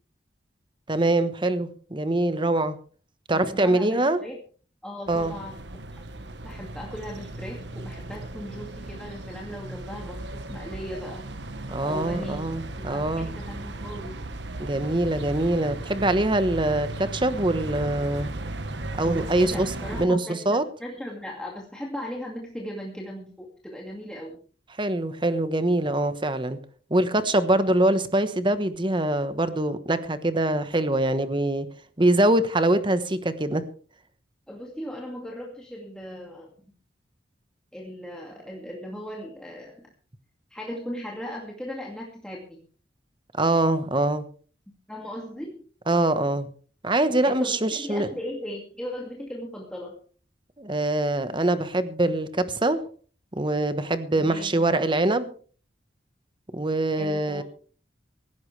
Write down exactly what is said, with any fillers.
تمام، حلو، جميل، روعة. تعرفي بحبها تعمليها؟ بالفريك. اه اه. طبعا. بحب اكلها بالفراخ وبحبها تكون جوسي كده، يا سلام لو جنبها بطاطس مقلية بقى او اه. بانيه. اه. تبقى في اه. حتة تانية خالص. جميلة جميلة، تحبي عليها ال- الكاتشب وال او اي لا صوص من بصراحة كاتشب الصوصات؟ كاتشب لا، بس بحب عليها ميكس جبن كده من فوق، بتبقى جميلة قوي. حلو حلو، جميلة، اه فعلا. والكاتشب برضو اللي هو السبايسي ده بيديها برضو نكهة كده حلوة، يعني بي بيزود حلاوتها سيكة كده. بصي هو انا ما جربتش ال ال ال- اللي هو ال- حاجة تكون حراقة قبل كده لانها بتتعبني. اه. اه. فاهمة قصدي؟ اه. اه. عادي، لا، انت مش مش بتحبي اكل م- ايه تاني؟ ايه وجبتك المفضلة؟ آه انا بحب الكبسة، وبحب محشي تمام. ورق العنب و... حلو ده.